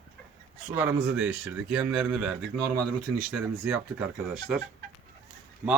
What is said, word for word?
Sularımızı değiştirdik. Yemlerini verdik. Normal rutin işlerimizi yaptık arkadaşlar.